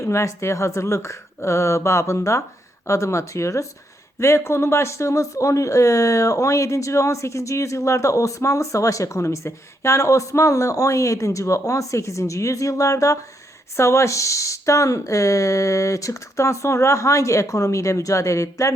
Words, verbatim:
üniversiteye hazırlık e, babında adım atıyoruz. Ve konu başlığımız on yedinci ve on sekizinci yüzyıllarda Osmanlı savaş ekonomisi. Yani Osmanlı on yedinci ve on sekizinci yüzyıllarda savaştan e, çıktıktan sonra hangi ekonomiyle mücadele ettiler?